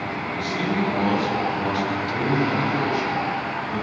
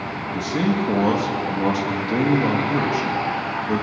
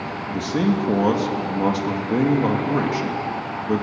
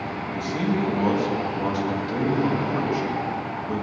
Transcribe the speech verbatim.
The Saint Claus was entirely unapproached, but